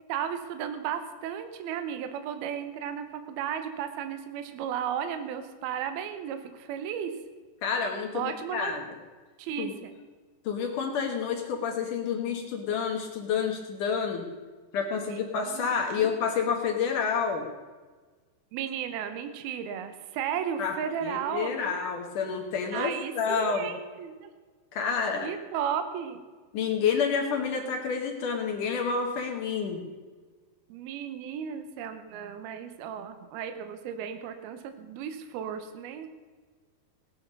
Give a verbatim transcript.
Tava estudando bastante, né, amiga, para poder entrar na faculdade, passar nesse vestibular. Olha, meus parabéns, eu fico feliz. Cara, muito Ótima obrigada. notícia. Tu, tu viu quantas noites que eu passei sem dormir estudando, estudando, estudando para conseguir passar? E eu passei para federal. Menina, mentira. Sério? Pra Federal? federal, você não tem Aí noção. sim, que Cara, top! ninguém da minha família tá acreditando, ninguém levava fé em mim. Menina do céu, não, mas ó, aí pra você ver a importância do esforço, né?